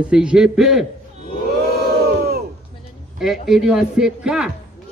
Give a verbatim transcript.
C G P, uh! é N O C K.